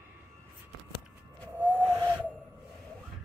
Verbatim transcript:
(no speech)